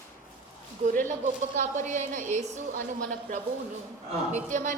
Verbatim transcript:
గొర్రెల గొప్ప కాపరి అయిన యేసు అను మన ప్రభువును నిత్యమైన